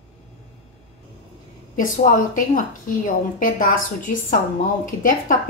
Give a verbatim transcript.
Pessoal, eu tenho aqui, ó, um pedaço de salmão que deve estar